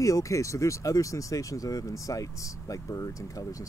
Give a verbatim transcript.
Okay, so there's other sensations other than sights, like birds and colors and